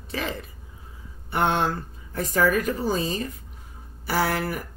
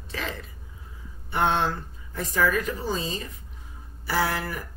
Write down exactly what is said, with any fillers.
did. Um, I started to believe, and